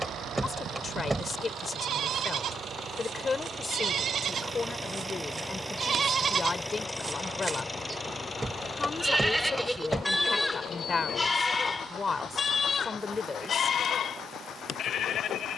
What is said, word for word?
must have betrayed the scepticism he felt, for the Colonel proceeded to the corner of the room and produced the identical umbrella. Plums are all secured and packed up in barrels, whilst, from the livers,